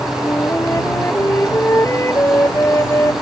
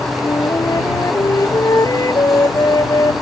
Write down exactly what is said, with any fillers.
(no speech)